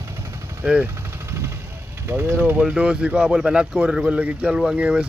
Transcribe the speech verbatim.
Eh. Bakero boldosi ko abol banat ko re ko lagi kyalwa ngewe